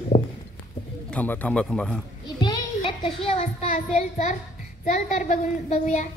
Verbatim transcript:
थांबा थांबा थांबा हा. इथे कशी अवस्था असेल तर चल तर बघून बघूया.